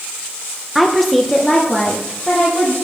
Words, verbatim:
I perceived it likewise, but I would